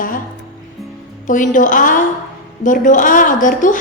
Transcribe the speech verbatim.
Poin doa, berdoa agar Tuhan